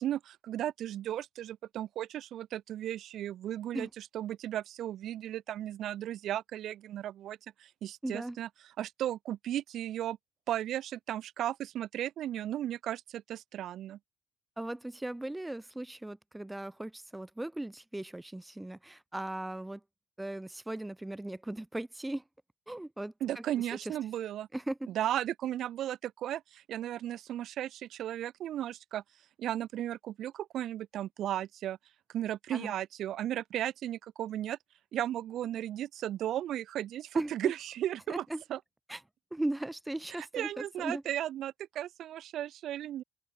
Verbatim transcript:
Ну, когда ты ждешь, ты же потом хочешь вот эту вещь и выгулять, и чтобы тебя все увидели, там, не знаю, друзья, коллеги на работе, Да. естественно. А что, купить ее, повешать там в шкаф и смотреть на нее, ну, мне кажется, это странно. А вот у тебя были случаи, вот когда хочется вот выгулить вещь очень сильно, а вот, э, сегодня, например, некуда пойти? Вот Да, как ты себя конечно, чувствуешь? было. Да, так у меня было такое. Я, наверное, сумасшедший человек немножечко. Я, например, куплю какое-нибудь там платье к Ага. мероприятию, а мероприятия никакого нет. Я могу нарядиться дома и ходить фотографироваться. Да, что еще Я не остается, знаю, да. это я одна такая сумасшедшая или нет.